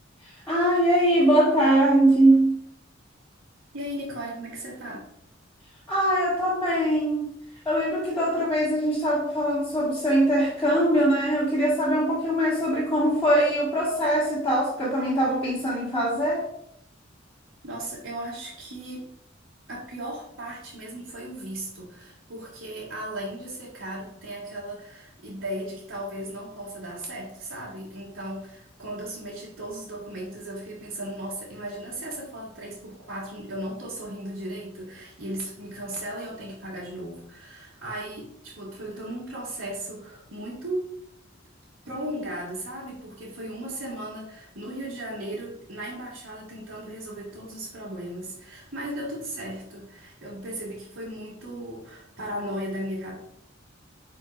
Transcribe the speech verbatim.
Ah, e aí, boa tarde. E aí, Nicole, como é que você tá? Ah, eu tô bem. Eu lembro que da outra vez a gente estava falando sobre o seu intercâmbio, né? Eu queria saber um pouquinho mais sobre como foi o processo e tal, porque eu também estava pensando em fazer. Nossa, eu acho que a pior parte mesmo foi o visto, porque além de ser caro, tem aquela ideia de que talvez não possa dar certo, sabe? Então, quando eu submeti todos os documentos, eu fiquei pensando, nossa, imagina se essa foto três por quatro eu não tô sorrindo direito e eles me cancelam e eu tenho que pagar de novo. Aí, tipo, foi todo um processo muito prolongado, sabe? Porque foi uma semana no Rio de Janeiro, na embaixada, tentando resolver todos os problemas. Mas deu tudo certo. Eu percebi que foi muito paranoia da minha cabeça.